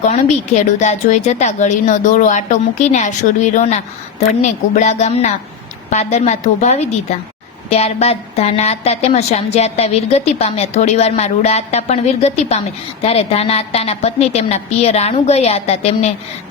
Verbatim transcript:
કણબી ખેડૂત આ જોઈ જતા ગળીનો દોરો આટો મૂકીને આ શૂરવીરોના ધડને કુબડા ગામના પાદરમાં થોભાવી દીધા. ત્યારબાદ ધાના આત્તા તેમજ શામજી આત્તા વીરગતિ પામ્યા. થોડી વારમાં રૂડા આત્તા પણ વીરગતિ પામે. ત્યારે ધાના આત્તાના પત્ની તેમના પિયર રાણુ ગયા હતા. તેમને